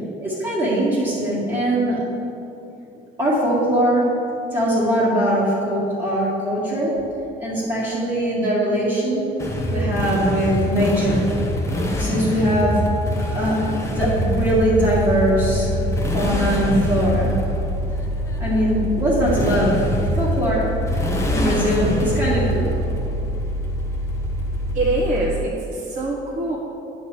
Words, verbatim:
It's kind of interesting, and our folklore tells a lot about our, cult- our culture, and especially the relation we have with nature. Since we have uh, the really diverse fauna and flora. I mean, what's not to love? Folklore in Brazil is kind of cool. It is. It's so cool.